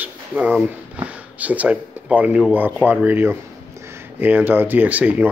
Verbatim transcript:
um, since I bought a new uh, quad radio and uh, D X eight. You know,